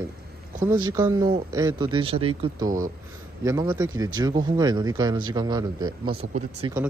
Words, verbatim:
この時間の、えーと、電車で行くと山形駅でじゅうごふんぐらい乗り換えの時間があるんで、まあ、そこで追加の